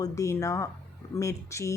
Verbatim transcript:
పుదీనా మిర్చి